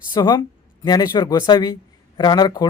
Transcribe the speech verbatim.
सोहम ज्ञानेश्वर गोसावी, राहणार खोड